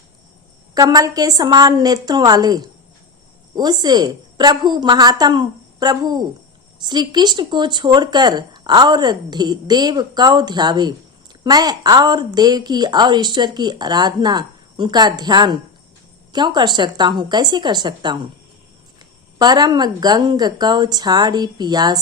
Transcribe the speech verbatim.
कमल के समान नेत्रों वाले उस प्रभु महात्म प्रभु श्री कृष्ण को छोड़कर और देव कौ ध्यावे। मैं और देव की और ईश्वर की आराधना, उनका ध्यान क्यों कर सकता हूँ, कैसे कर सकता हूँ। परम गंग कौ छाड़ी पियास